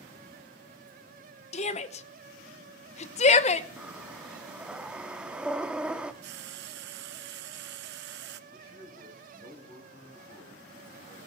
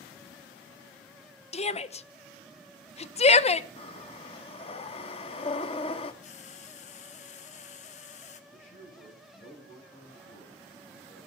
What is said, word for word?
Damn it! Damn it!